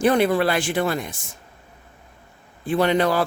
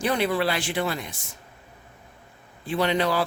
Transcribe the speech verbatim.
You don't even realize you're doing this. You want to know all